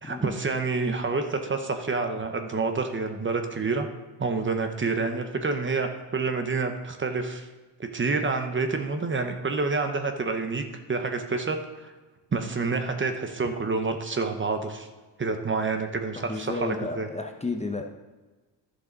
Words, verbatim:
بس يعني حاولت أتفسح فيها على قد ما أقدر. هي البلد كبيرة أو مدنها كتير، يعني الفكرة إن هي كل مدينة بتختلف كتير عن بقية المدن. يعني كل مدينة عندها تبقى يونيك، فيها حاجة سبيشال. بس من ناحية تانية تحسهم كلهم برضه شبه بعض في حتت معينة كده، مش عارف أشرحها لك ازاي. لا احكي لي بقى.